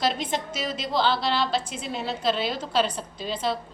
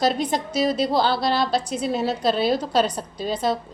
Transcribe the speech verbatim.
कर भी सकते हो। देखो अगर आप अच्छे से मेहनत कर रहे हो तो कर सकते हो, ऐसा